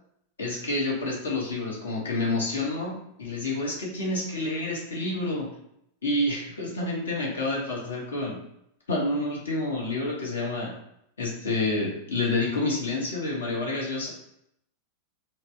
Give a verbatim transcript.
Es que yo presto los libros, como que me emociono y les digo, es que tienes que leer este libro. Y justamente me acaba de pasar con, con un último libro que se llama, este, Le dedico mi silencio de Mario Vargas Llosa.